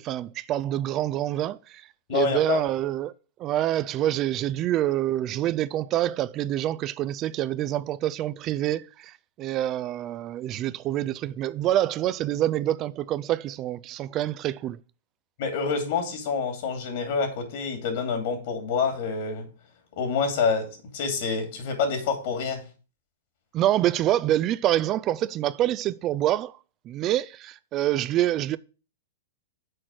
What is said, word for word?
enfin, je parle de grands, grands vins. Et Non, il y en a. ben, euh, ouais, tu vois, j'ai, j'ai dû euh, jouer des contacts, appeler des gens que je connaissais qui avaient des importations privées. Et, euh, et je lui ai trouvé des trucs. Mais voilà, tu vois, c'est des anecdotes un peu comme ça qui sont, qui sont quand même très cool. Mais heureusement, s'ils sont, sont généreux à côté, ils te donnent un bon pourboire. Euh, au moins, ça, tu sais, c'est, tu fais pas d'effort pour rien. Non, ben tu vois, ben lui, par exemple, en fait, il m'a pas laissé de pourboire, mais euh, je lui ai, je lui ai